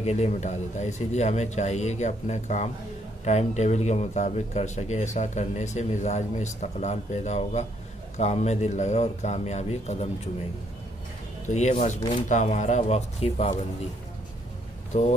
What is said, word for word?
के लिए मिटा देता है। इसीलिए हमें चाहिए कि अपने काम टाइम टेबल के मुताबिक कर सके। ऐसा करने से मिजाज में इस्तक़लाल पैदा होगा, काम में दिल लगा और कामयाबी कदम चूमेगी। तो ये मज़मून था हमारा वक्त की पाबंदी। तो